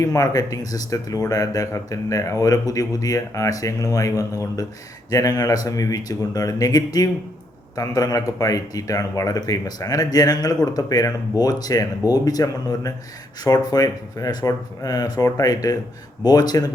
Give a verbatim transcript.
ഈ മാർക്കറ്റിംഗ് സിസ്റ്റത്തിലൂടെ അദ്ദേഹത്തിൻ്റെ ഓരോ പുതിയ പുതിയ ആശയങ്ങളുമായി വന്നുകൊണ്ട് ജനങ്ങളെ സമീപിച്ചുകൊണ്ടാണ് നെഗറ്റീവ് തന്ത്രങ്ങളൊക്കെ പയറ്റിയിട്ടാണ് വളരെ ഫേമസ്. അങ്ങനെ ജനങ്ങൾ കൊടുത്ത പേരാണ് ബോച്ചെ എന്ന്. ബോബി ചെമ്മണ്ണൂരിന് ഷോർട്ട് ഫോ ഷോർട്ട് ഷോർട്ടായിട്ട് ബോച്ചെ എന്ന്